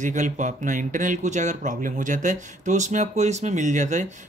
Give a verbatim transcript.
physical अपना internal कुछ अगर प्रॉब्लम हो जाता है तो उसमें आपको इसमें मिल जाता है